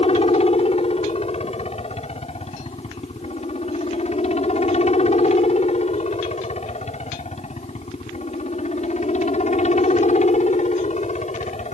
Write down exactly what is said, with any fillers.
(no speech)